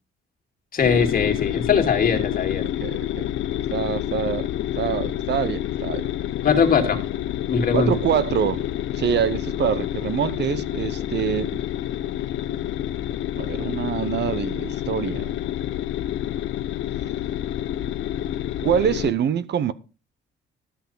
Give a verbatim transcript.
Sí, sí, sí, esa la sabías, la sabías. Ok, ok. Está, está, está, está bien, está bien. Cuatro cuatro. Mi cuatro pregunta. cuatro. Sí, ahí esto es para que remontes. Este, a ver, una nada de historia. ¿Cuál es el único, ma-